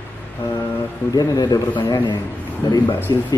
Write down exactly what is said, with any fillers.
Uh, kemudian ada, ada pertanyaan yang dari Mbak Silvi.